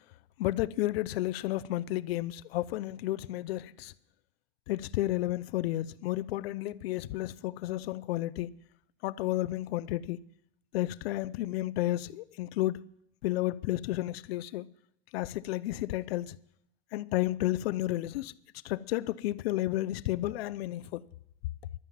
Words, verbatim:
But the curated selection of monthly games often includes major hits that stay relevant for years. More importantly, P S Plus focuses on quality, not overwhelming quantity. The extra and premium tiers include beloved PlayStation exclusive, classic legacy titles, and time trials for new releases. It's structured to keep your library stable and meaningful.